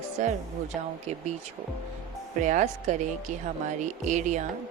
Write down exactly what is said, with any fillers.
अक्सर भुजाओं के बीच हो। प्रयास करें कि हमारी एड़ियाँ